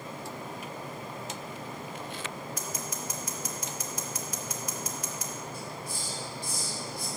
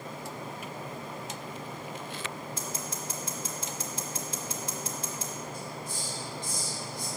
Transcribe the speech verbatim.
(no speech)